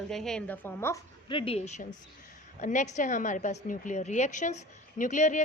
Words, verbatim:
गई है in the form of radiations. Next है हमारे पास न्यूक्लियर रिएक्शंस। न्यूक्लियर